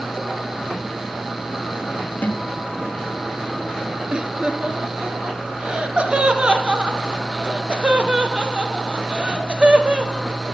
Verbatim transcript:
(no speech)